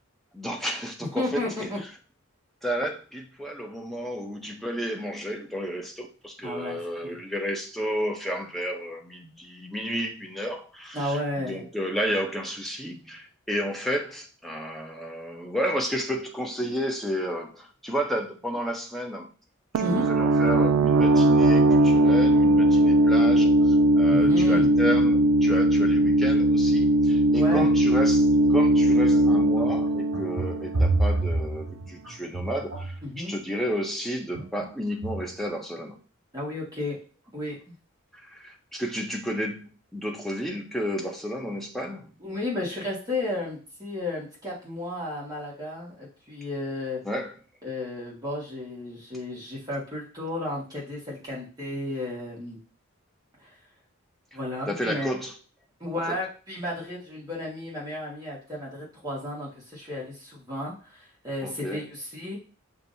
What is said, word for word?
Donc, donc en fait, t'arrêtes pile poil au moment où tu peux aller manger dans les restos, parce que Ah ouais. euh, les restos ferment vers euh, midi, minuit, une heure. Ah ouais. Donc euh, là, il n'y a aucun souci. Et en fait, euh, voilà, moi, ce que je peux te conseiller, c'est, euh, tu vois, t'as- pendant la semaine, tu peux très bien faire une matinée culturelle ou une matinée plage. Euh, tu Mhm. alternes, tu as, tu as les week-ends aussi. Et comme Ouais. tu restes, comme tu restes un mois et que et t'as pas de, tu, tu es nomade, je te Mhm. dirais aussi de pas uniquement rester à Barcelone. Ah oui, ok. Oui. Parce que tu, tu connais d'autres villes que Barcelone en Espagne? Oui, ben, je suis restée un petit, un petit quatre mois à Malaga. Et puis, euh, Ouais. euh, bon, j'ai, j'ai, j'ai fait un peu le tour là, entre Cadiz et Alicante. euh, T'as voilà. fait la Mais, côte, en ouais. fait. Puis Madrid, j'ai une bonne amie, ma meilleure amie a habité à Madrid trois ans. Donc, ça, je suis allée souvent. Euh, Ok. Séville aussi.